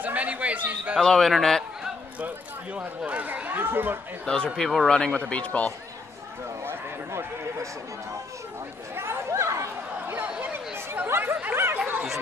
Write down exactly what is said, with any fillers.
In many ways, he's better. Hello, internet. But you don't have to Those are people running with a beach ball.